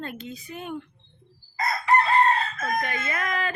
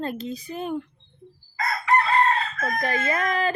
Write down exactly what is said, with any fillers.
Nagising. Pagkayari.